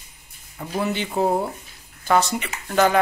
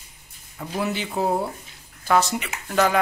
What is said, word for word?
अब बूंदी को चाशनी डाला